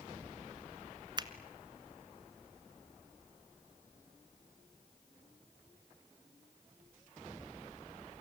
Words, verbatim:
(no speech)